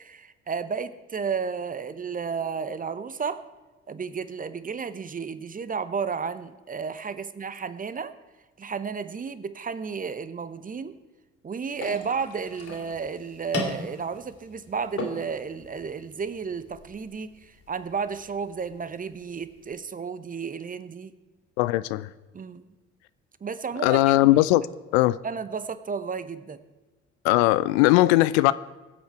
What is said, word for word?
آه، بقت آه، ال- العروسة بيجي بيجي لها دي جي. الدي جي ده عبارة عن آه، حاجة اسمها حنانة. الحنانة دي بتحني الموجودين. وبعض ال- ال- العروسة بتلبس بعض ال- ال- الزي التقليدي عند بعض الشعوب زي المغربي، السعودي، الهندي. صحيح صحيح. مم. بس عموما انا يعني انبسطت اه انا اتبسطت والله جدا. اه ممكن نحكي بعد